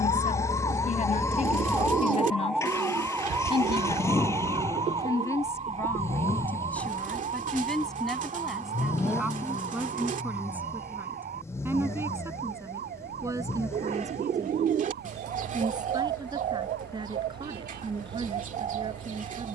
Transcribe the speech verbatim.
himself. He had not taken it. He had been offered it. And he had convinced wrongly, to be sure, but convinced nevertheless that the offer was in accordance with right, and that the acceptance of it was in accordance with duty, in spite of the fact that it caught it in the harness of European